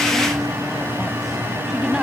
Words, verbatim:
(no speech)